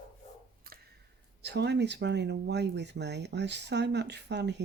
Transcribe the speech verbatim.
Time is running away with me. I have so much fun here.